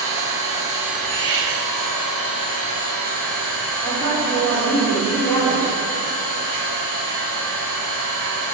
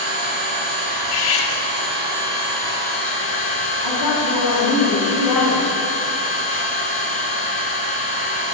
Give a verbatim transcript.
Auf Knopfdruck aus dem Menü. Wiederholen.